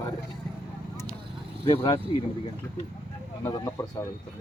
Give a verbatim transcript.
రేపు రాత్రి ఎనిమిది గంటలకు అన్నదాన ప్రసాదం